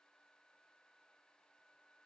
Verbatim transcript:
(no speech)